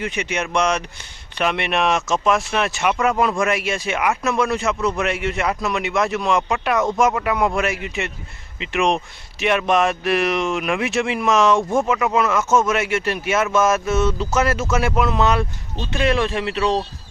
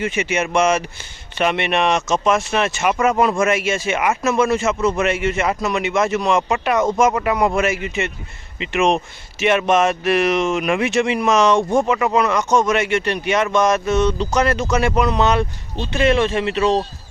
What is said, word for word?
છે। ત્યારબાદ સામેના કપાસના છાપરા પણ ભરાઈ ગયા છે। આઠ નંબરનું છાપરું ભરાઈ ગયું છે। આઠ નંબરની બાજુમાં પટ્ટા ઊભા પટ્ટામાં ભરાઈ ગયું છે મિત્રો। ત્યારબાદ નવી જમીનમાં ઊભો પટ્ટો પણ આખો ભરાઈ ગયો છે। ત્યારબાદ દુકાને દુકાને પણ માલ ઉતરેલો છે મિત્રો।